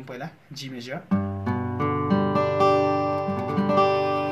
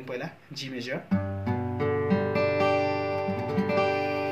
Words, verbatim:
पहिला जी मेजर,